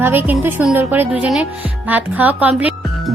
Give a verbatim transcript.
ভাবে কিন্তু সুন্দর করে দুজনে ভাত খাওয়া কমপ্লিট।